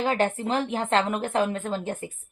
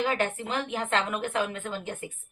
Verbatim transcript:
decimal, यहाँ seven हो गया, सेवन में से वन गया सिक्स,